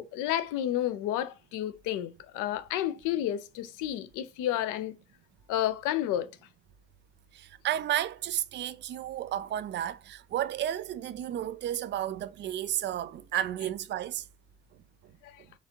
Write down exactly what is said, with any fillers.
let me know what you think. Uh, I am curious to see if you are an uh, convert. I might just take you up on that. What else did you notice about the place, um, ambience wise?